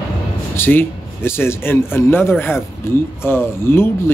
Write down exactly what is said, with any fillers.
See, it says, and another have uh, lewdly